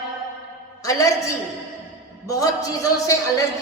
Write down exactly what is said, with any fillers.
allergy, बहुत चीज़ों से एलर्जी